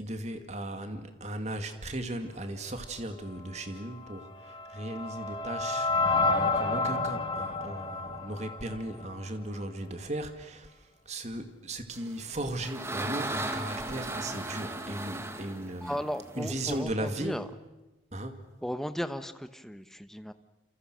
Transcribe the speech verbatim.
Ils devaient à un, à un âge très jeune aller sortir de, de chez eux pour réaliser des tâches euh, qu'en aucun cas euh, on aurait permis à un jeune d'aujourd'hui de faire, ce, ce qui forgeait en eux un caractère assez dur et une, et une, Alors, une pour, vision pour de la vie. rebondir, Hein pour rebondir à ce que tu, tu dis maintenant,